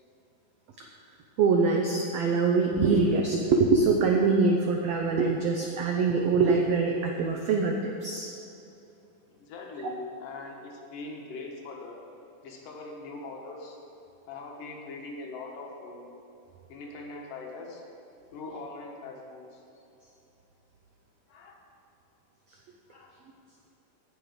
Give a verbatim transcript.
Oh, nice. I love re- e-readers. So convenient for travel and just having a whole library at your fingertips. Exactly, and it's been great for uh, discovering new authors. I have been reading a lot of uh, independent writers through online platforms.